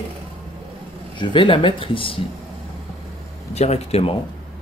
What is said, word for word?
Je vais la mettre ici, directement.